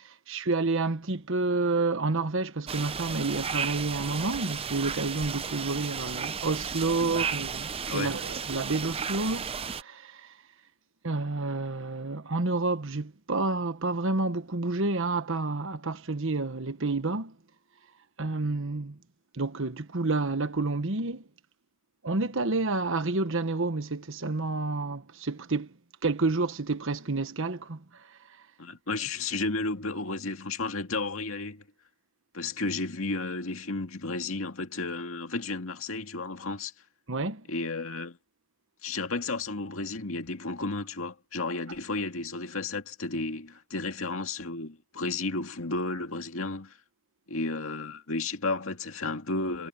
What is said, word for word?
Je suis allé un petit peu en Norvège parce que ma femme elle y a travaillé à un moment, donc j'ai eu l'occasion de découvrir euh, Oslo, euh, la, Ouais. la baie d'Oslo. Euh, en Europe, j'ai pas, pas vraiment beaucoup bougé, hein, à part, à part, je te dis, euh, les Pays-Bas. Euh, donc, euh, du coup, la, la Colombie. On est allé à, à Rio de Janeiro, mais c'était seulement, c'était quelques jours, c'était presque une escale, quoi. Ouais. Moi, je suis jamais allé au, au Brésil. Franchement, j'adore y aller parce que j'ai vu euh, des films du Brésil. En fait, euh, en fait, je viens de Marseille, tu vois, en France. Ouais. Et euh, je dirais pas que ça ressemble au Brésil, mais il y a des points communs, tu vois. Genre, il y a des fois, il y a des sur des façades, t'as des des références au Brésil, au football brésilien. Et, euh, et je sais pas, en fait, ça fait un peu